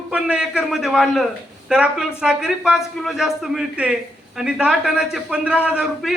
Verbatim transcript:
उत्पन्न एकर मध्ये वाढलं तर आपल्याला साखरी पाच किलो जास्त मिळते आणि दहा टनाचे पंधरा हजार रुपये